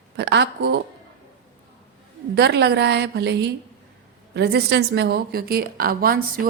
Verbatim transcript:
पर आपको डर लग रहा है, भले ही रेजिस्टेंस में हो, क्योंकि वंस यू